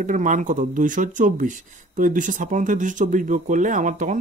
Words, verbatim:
এটার মান কত দুইশো চব্বিশ। তো এই দুইশো ছাপ্পান্ন থেকে দুইশো চব্বিশ বিয়োগ করলে আমার তখন